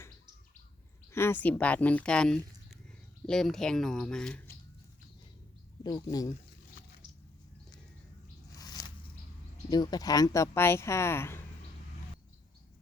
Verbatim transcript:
ห้าสิบบาทเหมือนกันเริ่มแทงหน่อมาลูกหนึ่งดูกระถางต่อไปค่ะ